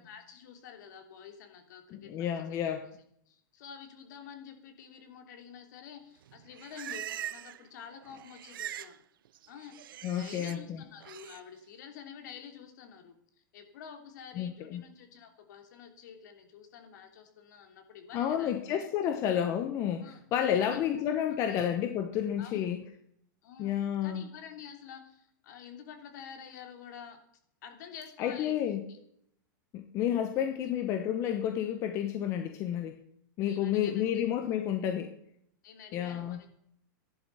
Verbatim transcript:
Match చూస్తారు గదా! Boys అన్నాక క్రికెట్ యాహ్! మ్యాచెస్ అని యాహ్! జెప్పేసి. సో, అవి చూద్దామని జెప్పి టీవీ రిమోట్ అడిగినా సరే అసలివ్వదండి. నాకప్పుడు చాలా కోపమొచ్చేదసల. ఆ! ఓకే. Daily okay. చూస్తున్నారు. ఆవిడ సీరియల్స్ అనేవి డైలీ చూస్తున్నారు. ఎప్పుడో ఒకసారి ఓకే. డ్యూటీ నుంచి వచ్చిన ఒక పర్సనొచ్చి ఇట్లా నేను చూస్తాను మ్యాచొస్తుందని అన్నప్పుడు ఇవ్వాలి అవును. గదా! ఇచ్చేస్తారసలు. అవును. ఆ! వాళ్ళెలాగో కానీ ఇంట్లోనే ఉంటారు ఇవ్వరండి. గదండీ పొద్దున్నుంచి. అవును. హ్మ్. కానీ యాహ్! ఇవ్వరండి అసల. ఆహ్, ఎందుకట్లా తయారయ్యారో గూడా అర్థం అయితే జేసుకోవాలి. ఇ మీ హస్బెండ్‌కి మీ బెడ్‌రూమ్‌లో ఇంకో టీవీ పెట్టించమనండి చిన్నది. మీకు మీ మీ నేనడిగానండి. రిమోట్ మీకుంటది. నేనడిగాను యాహ్! మరి